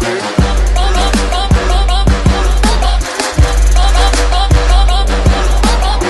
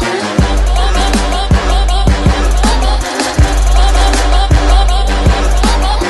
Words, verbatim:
(no speech)